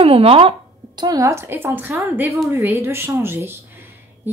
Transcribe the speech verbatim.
Pour le moment, ton autre est en train d'évoluer, de changer.